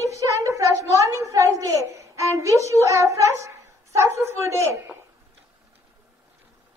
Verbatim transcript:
and a fresh morning, fresh day, and wish you a fresh, successful day.